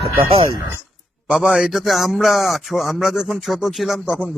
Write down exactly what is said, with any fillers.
তাই বাবা, এটাতে আমরা আমরা যখন ছোট ছিলাম তখন